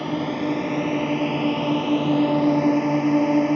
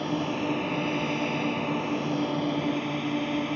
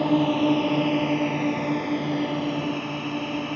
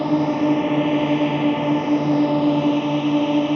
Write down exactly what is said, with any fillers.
(no speech)